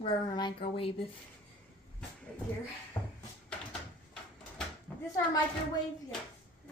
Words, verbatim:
where our microwave is. Right here. This our microwave? Yes.